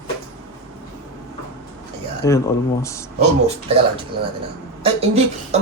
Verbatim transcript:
Ayan. Ayun, almost. Almost. Teka lang, check lang natin ha. Ay, hindi.